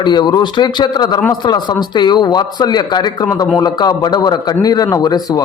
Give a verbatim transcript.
ಅವರು ಶ್ರೀ ಕ್ಷೇತ್ರ ಧರ್ಮಸ್ಥಳ ಸಂಸ್ಥೆಯು ವಾತ್ಸಲ್ಯ ಕಾರ್ಯಕ್ರಮದ ಮೂಲಕ ಬಡವರ ಕಣ್ಣೀರನ್ನು ಒರೆಸುವ